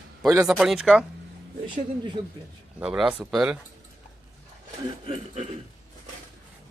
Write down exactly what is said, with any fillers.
Po ile zapalniczka? siedemdziesiąt pięć. Dobra, super.